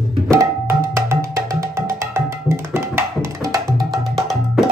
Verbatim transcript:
(no speech)